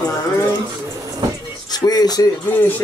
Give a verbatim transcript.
Squid shit, man, shit.